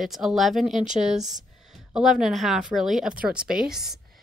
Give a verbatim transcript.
It's eleven inches, eleven and a half really, of throat space.